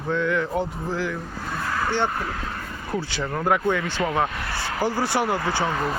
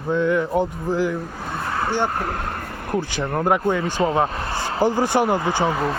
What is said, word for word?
w, od, w, jak, kurczę, no brakuje mi słowa, odwrócony od wyciągów.